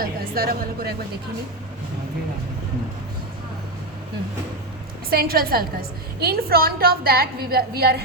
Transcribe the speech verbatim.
গাছদারা ভালো করে একবার দেখে নিই। Central sulcus. In front of that we, we are